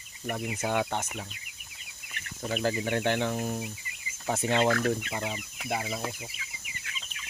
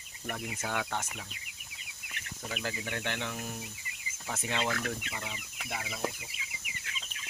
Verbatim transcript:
laging sa taas lang. So naglagay na rin tayo ng pasingawan dun para daan ng usok.